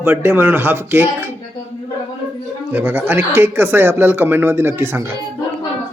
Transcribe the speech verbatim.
Birthday म्हणून half cake हे बघा. आणि केक कसा आहे आपल्याला कमेंटमध्ये नक्की सांगा.